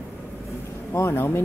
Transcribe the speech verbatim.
Oh, now